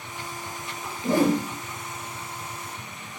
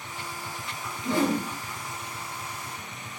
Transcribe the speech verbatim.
(no speech)